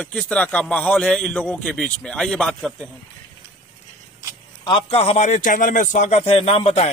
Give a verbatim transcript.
किस तरह का माहौल है इन लोगों के बीच में, आइए बात करते हैं। आपका हमारे चैनल में स्वागत है, नाम बताएं।